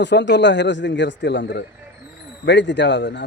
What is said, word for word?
ಸ್ವಂತ ಹೊಲ ಹೆರಸ್ದಂಗೆ ಹೆರಸ್ತಿಲ್ಲ ಅಂದ್ರೆ ಬೆಳಿತೈತೆ ಹೇಳ ಅದನ್ನು